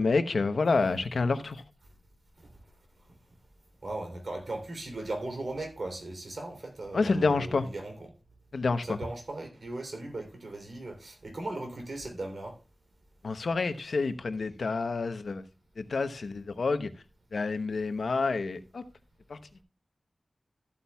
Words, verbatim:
Mec, euh, voilà, chacun à leur tour. Ouais, ouais, d'accord. Et puis en plus, il doit dire bonjour au mec, quoi. C'est c'est ça, en fait. Ouais, ça le dérange Euh, il pas. les rencontre. Ça le dérange Ça te pas. dérange pas? Il dit ouais, salut, bah écoute, vas-y. euh. Et comment le recruter, cette dame-là? En soirée, tu sais, ils prennent des tasses. euh, Des tasses, c'est des drogues, de la M D M A et hop, c'est parti.